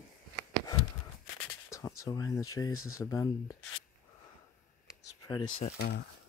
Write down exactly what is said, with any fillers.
Tucked away in the trees, it's abandoned. It's pretty set that.